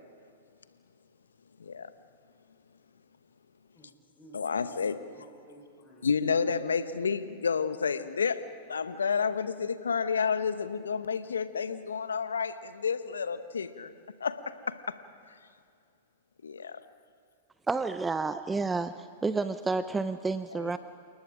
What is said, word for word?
Yeah. So I said, you know, that makes me go say, yeah, I'm glad I went to see the cardiologist and we're going to make sure things going all right in this little ticker. Yeah. Oh, yeah, yeah. We're going to start turning things around.